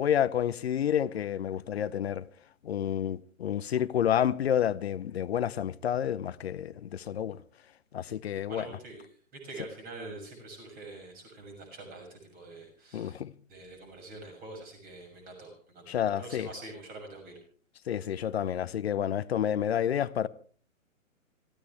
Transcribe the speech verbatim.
voy a coincidir en que me gustaría tener un, un círculo amplio de, de- de buenas amistades más que de solo uno. Así que Bueno, bueno, viste, viste que al sí. final siempre surge, surgen lindas charlas de este tipo de, de, de conversaciones de juegos, así que me encantó, me encantó. La Ya, próxima sí, sí, pues yo ahora me tengo que ir. sí, sí, yo también. Así que bueno, esto me, me da ideas para